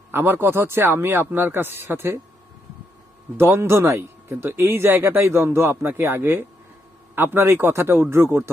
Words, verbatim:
আমার কথা হচ্ছে আমি আপনার কাছে সাথে দ্বন্দ্ব নাই, কিন্তু এই জায়গাটাই দ্বন্দ্ব। আপনাকে আগে আপনার এই কথাটা উইথড্র করতে